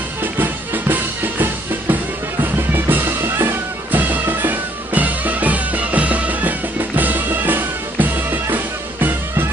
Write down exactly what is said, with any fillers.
(no speech)